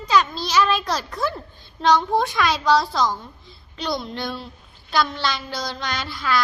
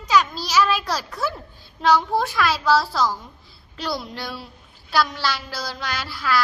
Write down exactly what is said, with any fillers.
จะมีอะไรเกิดขึ้นน้องผู้ชายป.สอง กลุ่มหนึ่งกำลังเดินมาทาง